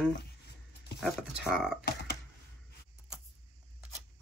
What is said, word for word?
up at the top.